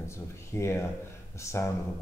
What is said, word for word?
Of hear the sound of the